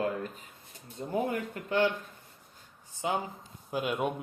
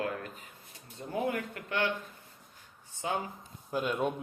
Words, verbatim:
Замовник тепер сам перероблює